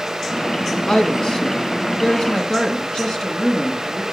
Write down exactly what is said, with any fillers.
I was. There's my garden, just a ruin.